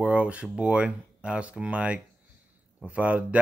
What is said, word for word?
World, it's your boy, Oscar Mike, my father died.